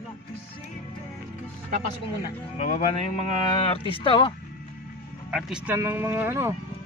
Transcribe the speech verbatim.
Tapos ko muna. Bababa na yung mga artista, oh. Artista ng mga ano.